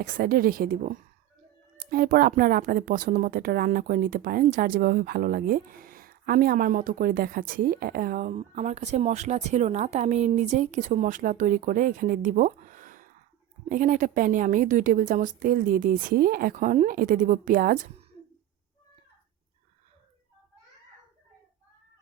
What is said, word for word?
এক সাইডে রেখে দিব। এরপর আপনারা আপনাদের পছন্দ মতো এটা রান্না করে নিতে পারেন, যার যেভাবে ভালো লাগে। আমি আমার মতো করে দেখাচ্ছি। আমার কাছে মশলা ছিল না, তাই আমি নিজেই কিছু মশলা তৈরি করে এখানে দিব। এখানে একটা প্যানে আমি দুই টেবিল চামচ তেল দিয়ে দিয়েছি। এখন এতে দিব পেঁয়াজ,